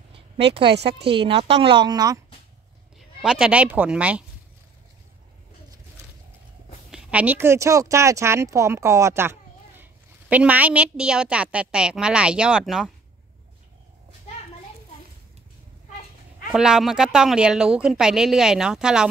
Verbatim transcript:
ไม่เคยสักทีเนาะต้องลองเนาะว่าจะได้ผลไหมอันนี้คือโชคเจ้าชั้นฟอร์มกอจ้ะเป็นไม้เม็ดเดียวจ้ะแต่แตกมาหลายยอดเนาะคนเรามันก็ต้องเรียนรู้ขึ้นไปเรื่อยๆเนาะถ้าเรา